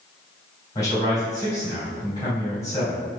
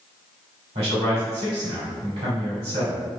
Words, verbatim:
I shall rise at six now, and come here at seven.